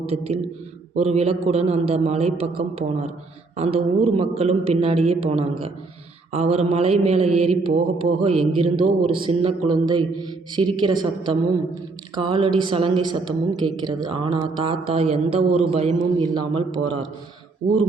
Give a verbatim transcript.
முத்தத்தில் ஒரு விளக்குடன் அந்த மலை பக்கம் போனார். அந்த ஊர் மக்களும் பின்னாடியே போனாங்க. அவர் மலை மேலே ஏறி போக போக எங்கிருந்தோ ஒரு சின்ன குழந்தை சிரிக்கிற சத்தமும் காலடி சலங்கை சத்தமும் கேட்கிறது. ஆனால் தாத்தா எந்த ஒரு பயமும் இல்லாமல் போகிறார். ஊர்